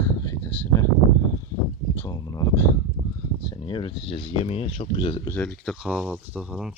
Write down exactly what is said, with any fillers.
fidesine tohumunu alıp seneye üreteceğiz. Yemeği çok güzel. Özellikle kahvaltıda falan